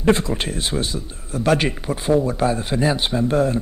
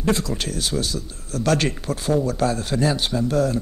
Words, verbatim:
difficulties was that the budget put forward by the finance member and